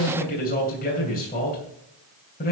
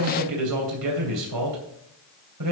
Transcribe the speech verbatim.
think it is altogether his fault.